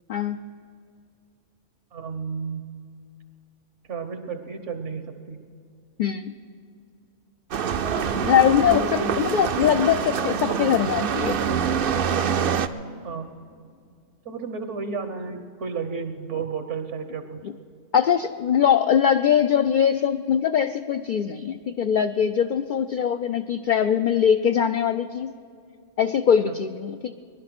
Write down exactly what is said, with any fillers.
हाँ। ट्रैवल करती है, चल नहीं सकती। हम्म। घर में हो सब, मतलब लगभग सबके सबके घर में है। हाँ, तो मतलब मेरे को तो वही याद आया है, कोई लगेज दो बोतल टाइप या कुछ। अच्छा, लगेज और ये सब मतलब ऐसी कोई चीज नहीं है, ठीक है। लगेज जो तुम सोच रहे होगे ना कि ट्रैवल में लेके जाने वाली चीज, ऐसी कोई भी अच्छा, चीज नहीं है, ठीक।